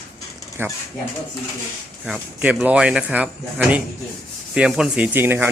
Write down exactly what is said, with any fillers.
ครับเตรียมพ่นสีจริงครับเก็บรอยนะครับอันนี้เตรียมพ่นสีจริงนะครับ